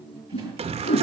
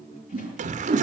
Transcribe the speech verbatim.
(no speech)